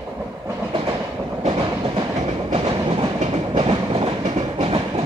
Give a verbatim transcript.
(no speech)